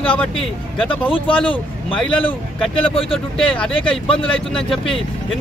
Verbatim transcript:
కాబట్టి గత ప్రభుత్వాలు మహిళలు కట్టెల పొయ్యితో ఉంటే అనేక ఇబ్బందులు అవుతుందని చెప్పి